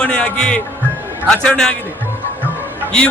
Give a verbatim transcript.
ಆಗಿ ಆಚರಣೆ ಆಗಿದೆ.